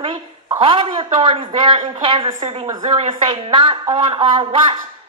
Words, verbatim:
Call the authorities there in Kansas City, Missouri, and say, not on our watch.